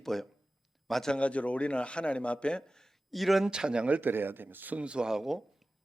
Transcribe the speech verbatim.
기뻐요. 마찬가지로 우리는 하나님 앞에 이런 찬양을 드려야 됩니다. 순수하고